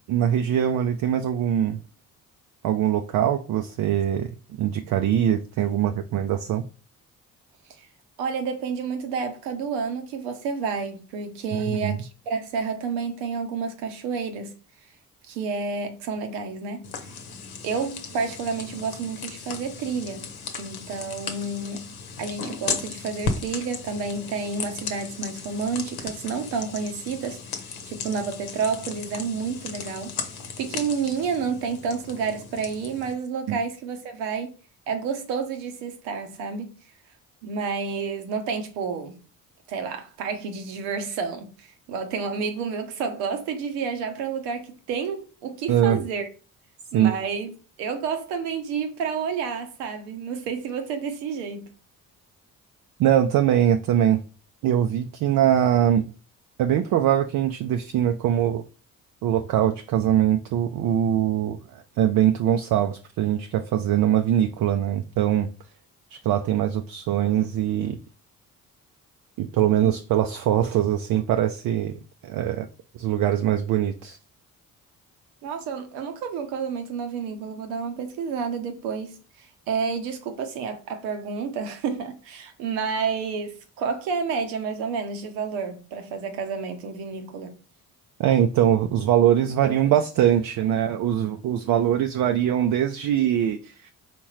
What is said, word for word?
Na região ali tem mais algum, algum local que você indicaria, que tem alguma recomendação? Olha, depende muito da época do ano que você vai, porque Uhum. aqui pra Serra também tem algumas cachoeiras que, é, que são legais, né? Eu, particularmente, gosto muito de fazer trilha. Então, a gente gosta de fazer trilha. Também tem umas cidades mais românticas, não tão conhecidas, tipo Nova Petrópolis, é muito legal. Pequenininha, não tem tantos lugares para ir, mas os locais que você vai é gostoso de se estar, sabe? Mas não tem, tipo, sei lá, parque de diversão. Igual tem um amigo meu que só gosta de viajar para lugar que tem o que Ah, fazer. sim. Mas eu gosto também de ir para olhar, sabe? Não sei se você é desse jeito. Não, também, eu também. Eu vi que na... É bem provável que a gente defina como local de casamento o é Bento Gonçalves, porque a gente quer fazer numa vinícola, né? Então, acho que lá tem mais opções e, e pelo menos pelas fotos, assim, parece é, os lugares mais bonitos. Nossa, eu, eu nunca vi um casamento na vinícola, vou dar uma pesquisada depois. É, e desculpa, assim, a, a pergunta, mas qual que é a média, mais ou menos, de valor para fazer casamento em vinícola? É, então, os valores variam bastante, né? Os, os valores variam desde